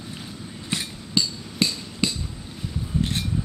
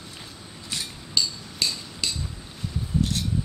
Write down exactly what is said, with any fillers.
(no speech)